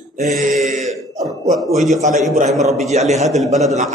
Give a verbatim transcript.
eh wa idh qala Ibrahim rabbi ij'al hadha al-balada